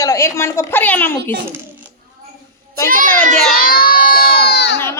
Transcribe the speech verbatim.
ચલો એક મણકો ફરી આમાં મૂકીશું તો કેટલા વધ્યા?